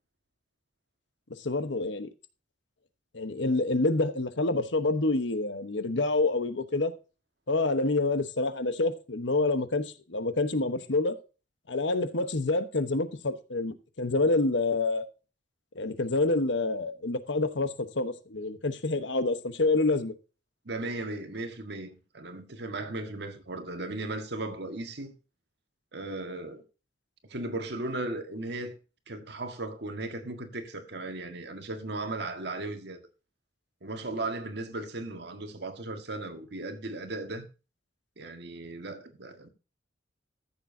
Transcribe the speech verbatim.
بس برضه يعني، يعني اللي اللي ادى- اللي خلى برشلونه برضه ي- يعني يرجعوا او يبقوا كده هو لامين يامال. الصراحه انا شايف ان هو لو ما كانش لو ما كانش مع برشلونه، على الاقل في ماتش الذهاب كان زمان خل... كان زمان ال... يعني كان زمان ال- اللقاء ده خلاص خلصان اصلا، يعني ما كانش فيه هيبقى عوده اصلا، مش هيبقى له لازمه. ده مية مية مية في المية، انا متفق معاك مية في المية في الحوار ده. لامين يامال سبب رئيسي آه، في ان برشلونه ان هي كانت تحفرك، وان هي كانت ممكن تكسب كمان. يعني انا شايف ان هو عمل اللي عليه وزياده، وما شاء الله عليه بالنسبه لسنه، عنده سبعتاشر سنه وبيأدي الاداء ده. يعني لا،